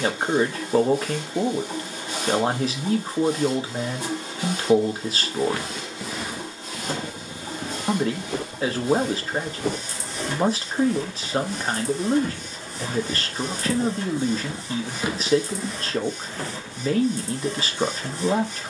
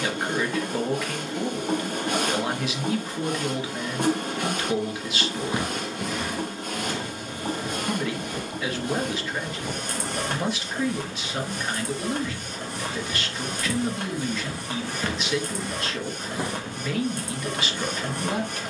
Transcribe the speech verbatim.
of courage, Bobo came forward, fell on his knee before the old man, and told his story. Comedy, as well as tragedy, must create some kind of illusion, and the destruction of the illusion, even for the sake of a joke, may mean the destruction of life.